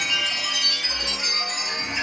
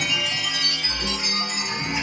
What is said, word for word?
(no speech)